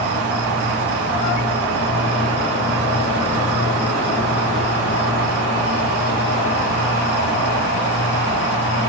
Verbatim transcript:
(no speech)